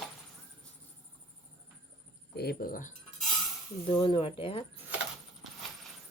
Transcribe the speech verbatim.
हे बघा दोन वाट्या